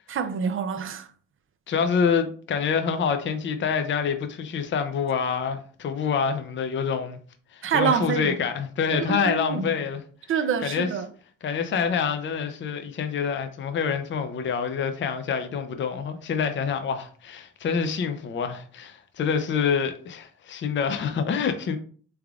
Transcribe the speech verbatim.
太无聊了。主要是感觉很好的天气，待在家里不出去散步啊、徒步啊什么的，有种太有种负浪费了。罪感，对，太浪费了。是的，感觉是的，感觉晒太阳真的是以前觉得，哎，怎么会有人这么无聊，就在太阳下一动不动？现在想想，哇，真是幸福啊，真的是新的新